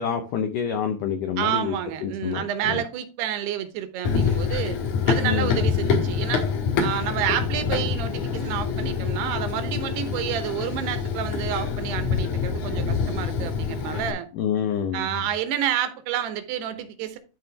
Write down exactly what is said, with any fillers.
Of பண்ணிக்க on பண்ணிக்கிற மாரி ஆமாங்க. செட்டிங்ஸ் ம். அந்த மேல மாத்திக்கலாம். குயிக் பேனல்லயே வச்சிருப்பேன் அப்படிங்கும்போது, அது நல்லா உதவி செஞ்சுச்சு. ஏன்னா, அ நம்ம ஆப்லயே போய் நோட்டிஃபிகேஷன் ஆஃப் பண்ணிட்டோம்னா, அத மறுபடியும் மறுபடியும் போய் அது ஒரு மணி நேரத்துக்குள்ள வந்து ஆஃப் பண்ணி, ஆன் பண்ணிட்டு இருக்கிறது கொஞ்சம் கஷ்டமா இருக்கு அப்படிங்கிறனால, ம். ஆ என்னென்ன ஆப்புக்கெல்லாம் வந்துட்டு நோட்டிஃபிகேஷன்